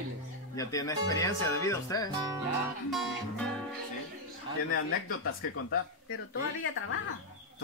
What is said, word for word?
Ya tiene experiencia de vida usted. Ya. ¿Sí? ¿Tiene anécdotas que contar? Pero todavía ¿Sí? trabaja.